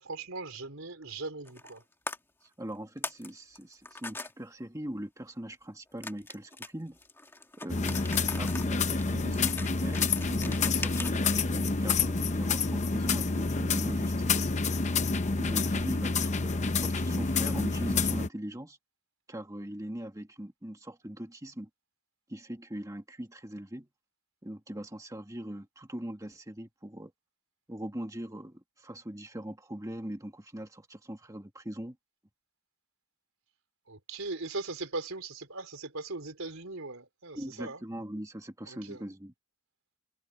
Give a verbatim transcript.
franchement, je n'ai jamais vu, quoi. Alors en fait, c'est c'est- c'est- c'est une super série où le personnage principal, Michael Scofield, euh, a son père en utilisant son intelligence, car euh, il est né avec une, une sorte d'autisme qui fait qu'il a un Q I très élevé, et donc il va s'en servir euh, tout au long de la série pour euh, rebondir euh, face aux différents problèmes et donc au final sortir son frère de prison. Ok, et ça, ça s'est passé où? Ça s'est... Ah, ça s'est passé aux États-Unis, ouais. Ah, c'est ça, hein? Exactement, oui, ça s'est passé aux Ok. États-Unis.